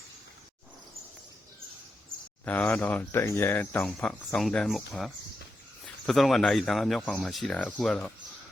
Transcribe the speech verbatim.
ဒါကတော့တက်ရဲတောင်ဖက်ဆောင်းတန်းမှုပါပစောကနိုင်တန်ကမြောက်ฝั่งမှာရှိတာအခုကတော့